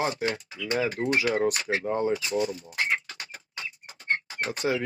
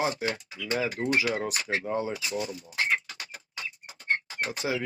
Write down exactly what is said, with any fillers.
не дуже розкидали корма. Оце